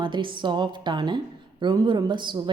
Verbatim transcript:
மாதிரி சாஃப்டான ரொம்ப ரொம்ப சுவை